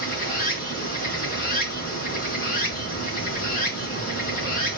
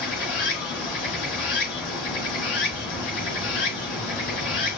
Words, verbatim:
(no speech)